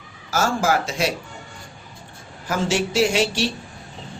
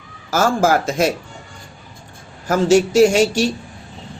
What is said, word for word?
आम बात है। हम देखते हैं कि